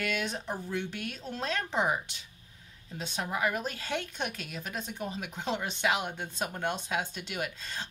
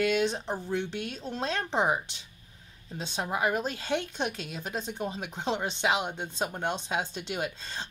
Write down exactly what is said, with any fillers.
is a Ruby Lambert. In the summer, I really hate cooking. If it doesn't go on the grill or a salad, then someone else has to do it.